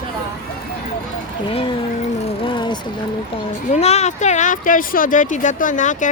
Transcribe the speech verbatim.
Ayan, mga guys. Luna, after, after, so dirty that one, ha?